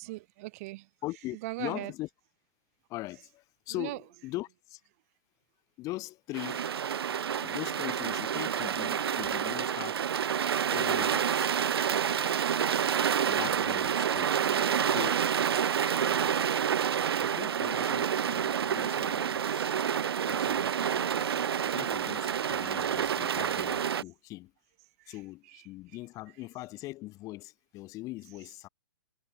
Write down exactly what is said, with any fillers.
See, okay. Okay, Go, go you want to ahead. say all right. So No, those those three those three things you tend to do if you don't have any backbone in school. So the first important thing is identify what your child is. You can't identify now what your backbone in school came. So he didn't have, in fact, he said his voice, there was a way his voice